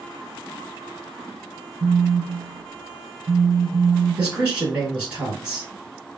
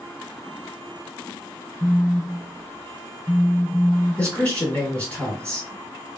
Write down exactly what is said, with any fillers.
His Christian name was Thomas.